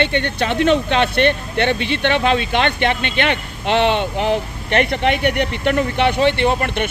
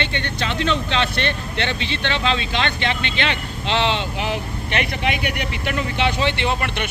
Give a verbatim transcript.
કે જે ચાંદીનો વિકાસ છે ત્યારે બીજી તરફ આ વિકાસ ક્યાંક ને ક્યાંક કહી શકાય કે જે પિત્તળનો વિકાસ હોય તેવો પણ દ્રશ્ય